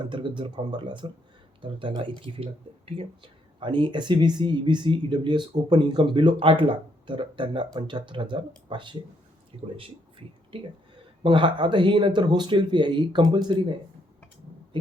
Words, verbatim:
अंतर्गत जर फॉर्म भरला असेल तर त्याला इतकी फी लागते. ठीक आहे. आणि S C B C, E B C, E W S open income below आठ लाख तर त्यांना पंच्याहत्तर हजार पाचशे एकोणऐंशी फी. ठीक आहे. मग हा आता ही नंतर हॉस्टेल फी आहे, ही कंपल्सरी नाही.